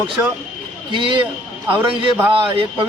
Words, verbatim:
पक्ष की औरंगजेब हा एक